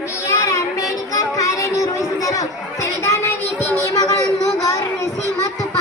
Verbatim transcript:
ಅಂಬೇಡ್ಕರ್ ಕಾರ್ಯನಿರ್ವಹಿಸಿದರು. ಸಂವಿಧಾನ ನೀತಿ ನಿಯಮಗಳನ್ನು ಗೌರವಿಸಿ ಮತ್ತು